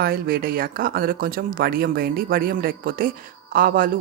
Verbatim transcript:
Oil వేడయ్యాక అందులో కొంచెం వడియం వేయండి. వడియం లేకపోతే ఆవాలు